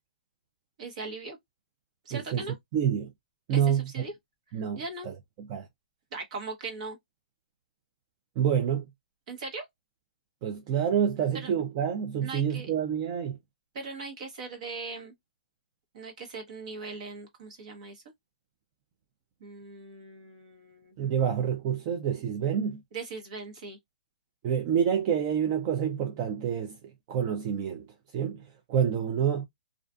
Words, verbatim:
ese alivio. ¿Cierto Ese que no? subsidio. ¿Ese No, subsidio? no, Ya no. estás equivocada. Ay, ¿cómo que no? Bueno, ¿En serio? pues claro, estás Pero equivocada. no hay Subsidios que, todavía hay. pero no hay que ser de, no hay que ser nivel en, ¿cómo se llama eso? Mm, De bajos recursos, decís, ven. de Sisbén, sí. Ve, Mira que ahí hay una cosa importante, es conocimiento, ¿sí? Cuando uno